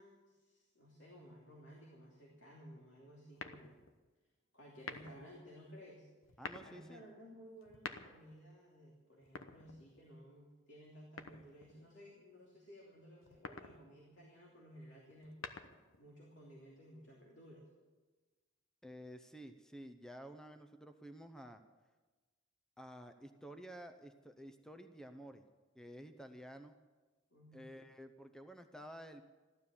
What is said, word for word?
no sé, como más romántico, más cercano, algo así como cualquier restaurante, ¿no crees? Ah, no, Hay sí, sí. restaurantes muy buenos de comida, de- por ejemplo, así que no tienen tanta apertura y eso. No sé, no sé si de pronto le gusta. Bueno, la comida italiana por lo general tiene muchos condimentos y muchas verduras. Eh, sí, sí, ya una vez nosotros fuimos a, a Historia, Histo- Story di Amore, que es italiano, Ok. Eh, porque bueno, estaba el